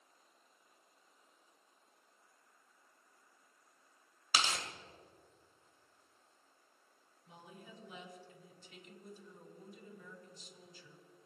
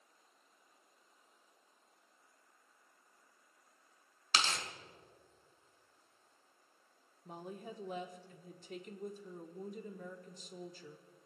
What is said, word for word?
Molly had left and had taken with her a wounded American soldier